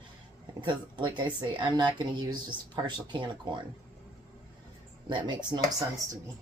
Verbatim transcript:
Because, like I say, I'm not going to use just a partial can of corn. That makes no sense to me.